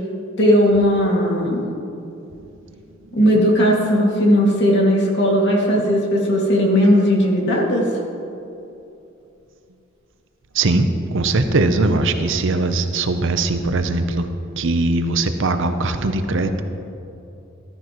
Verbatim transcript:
ter uma, uma educação financeira na escola vai fazer as pessoas serem menos endividadas? Sim, com certeza. Eu acho que se elas soubessem, por exemplo, que você pagar o cartão de crédito